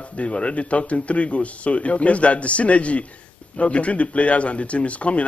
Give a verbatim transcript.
they've already talked in three goals. So it okay. means that the synergy okay. between the players and the team is coming